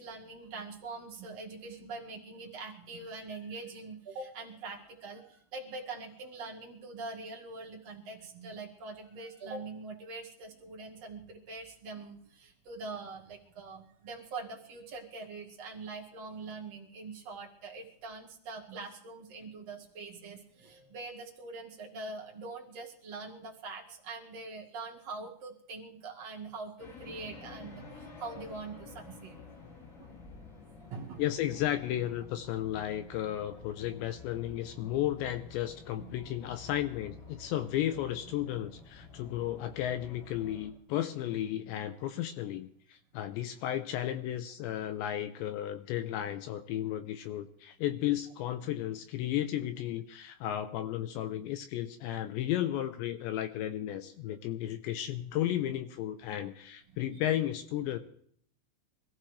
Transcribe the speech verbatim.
Learning transforms uh, education by making it active and engaging and practical, like by connecting learning to the real world context. Uh, like project based learning motivates the students and prepares them to the like uh, them for the future careers and lifelong learning. In short, uh, it turns the classrooms into the spaces where the students uh, don't just learn the facts, and they learn how to think and how to create and how they want to succeed. Yes, exactly, one hundred percent. Like uh, project based learning is more than just completing assignments. It's a way for the students to grow academically, personally, and professionally. Uh, despite challenges uh, like uh, deadlines or teamwork issues, it builds confidence, creativity, uh, problem solving skills, and real world re- uh, like readiness, making education truly meaningful and preparing students